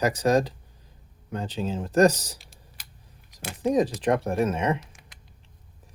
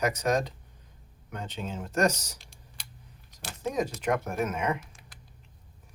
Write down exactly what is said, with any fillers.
hex head matching in with this. So I think I just dropped that in there.